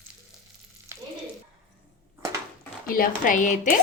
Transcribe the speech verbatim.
ఇలా ఫ్రై అయితే